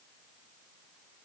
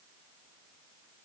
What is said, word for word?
(no speech)